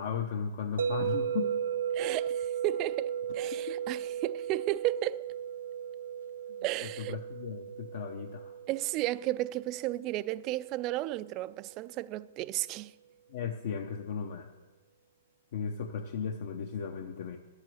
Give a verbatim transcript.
Auto quando fanno. E soprattutto tutta la vita. Eh sì, anche perché possiamo dire, i denti che fanno l'uomo li trovo abbastanza grotteschi. Eh sì, anche secondo me. Quindi le sopracciglia sono decisamente meglio.